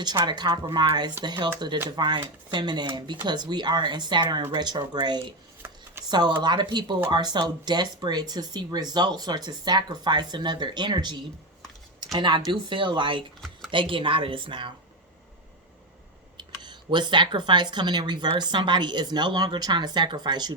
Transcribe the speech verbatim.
try to compromise the health of the divine feminine because we are in Saturn retrograde. So a lot of people are so desperate to see results or to sacrifice another energy. And I do feel like they getting out of this now. With sacrifice coming in reverse, somebody is no longer trying to sacrifice you.